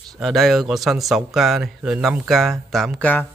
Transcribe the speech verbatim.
Ở đây có săn sáu K này, rồi năm K, tám K.